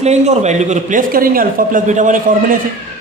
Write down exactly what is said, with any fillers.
लेंगे और वैल्यू को रिप्लेस करेंगे अल्फा प्लस बीटा वाले फॉर्मूले से।